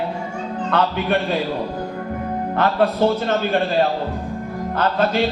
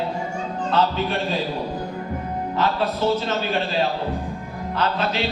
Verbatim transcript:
आप बिगड़ गए हो, आपका सोचना बिगड़ गया हो, आपका देख